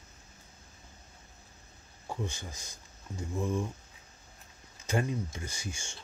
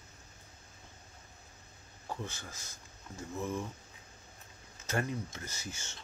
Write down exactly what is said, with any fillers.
cosas de modo tan impreciso